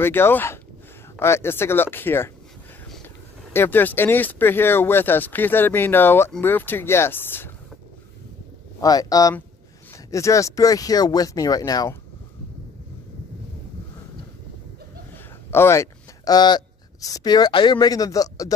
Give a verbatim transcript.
Here we go. Alright, let's take a look here. If there's any spirit here with us, please let me know. Move to yes. Alright, um, is there a spirit here with me right now? Alright, uh, spirit, are you making the, the, the